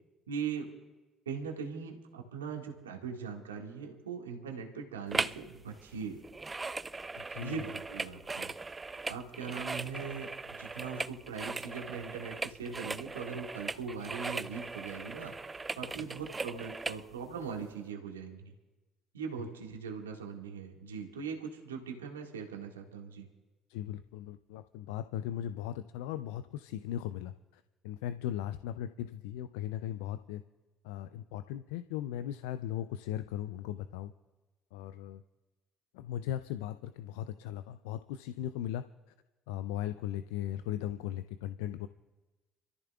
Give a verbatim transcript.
ये कहीं न कहीं अपना जो प्राइवेट जानकारी है वो इंटरनेट पे डालने से बचिए। मुझे बिल्कुल नहीं लगता। आप क्या नाम है जितना उसको प्राइवेट चीज़ें अपने इंटरनेट पे शेयर करेंगे तो अगर वो कल को वायरल या लीक हो जाएगी ना, तो आपके लिए बहुत प्रॉब्लम अ, प्रॉब्लम वाली चीज़ें हो जाएँगी। ये बहुत चीज़ें ज़रूर ना समझनी है। जी, तो ये कुछ जो टिप है मैं शेयर करना चाहता हूँ। जी। जी, बिल्कुल, बिल्कुल। आपसे बात करके मुझे बहुत अच्छा लगा और बहुत कुछ सीखने को मिला। इनफैक्ट जो लास्ट में आपने टिप्स दी है वो कहीं न कहीं बहुत अ, इम्पोर्टेंट थे जो मैं भी शायद लोगों को शेयर करूँ, उनको बताऊँ। और अब मुझे आपसे बात करके बहुत अच्छा लगा, बहुत कुछ सीखने को मिला अ, मोबाइल को लेके, एल्गोरिदम को लेके, कंटेंट को